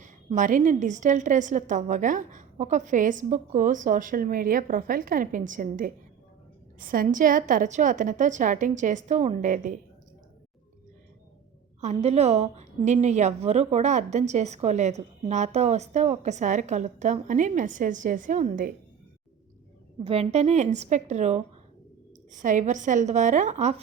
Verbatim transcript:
మరిన్ని డిజిటల్ ట్రేస్లు తవ్వగా ఒక Facebook social media profile కనిపించింది. సంధ్య తరచూ అతనితో చాటింగ్ చేస్తూ ఉండేది. అందులో నిన్ను ఎవ్వరూ కూడా అర్థం చేసుకోలేదు, నాతో వస్తే ఒక్కసారి కలుద్దాం అని మెసేజ్ చేసి ఉంది. వెంటనే ఇన్స్పెక్టరు సైబర్ సెల్ ద్వారా ఆ